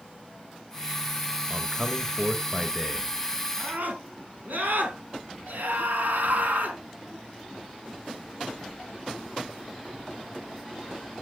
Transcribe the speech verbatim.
On coming forth by day.